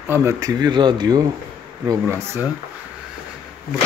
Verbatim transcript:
Ahmet T V radyo burası.